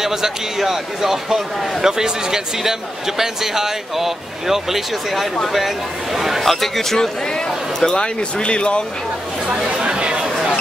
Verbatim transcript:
Yamazaki, yeah, these are all the faces, you can see them. Japan say hi, or you know, Malaysia say hi to Japan. I'll take you through. The line is really long.